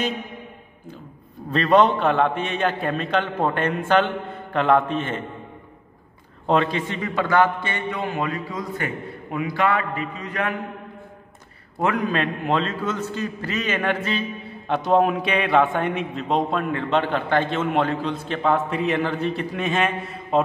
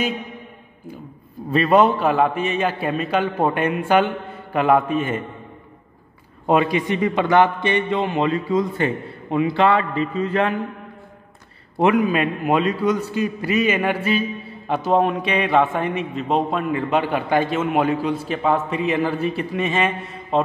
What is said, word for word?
विभव कहलाती है या केमिकल पोटेंशियल कहलाती है। और किसी भी पदार्थ के जो मॉलिक्यूल्स है उनका डिफ्यूजन उन मॉलिक्यूल्स की फ्री एनर्जी अथवा उनके रासायनिक विभव पर निर्भर करता है कि उन मॉलिक्यूल्स के पास फ्री एनर्जी कितनी है और